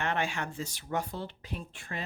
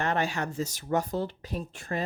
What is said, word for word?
I have this ruffled pink trim.